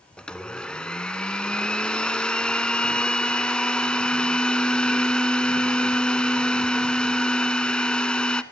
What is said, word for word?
(no speech)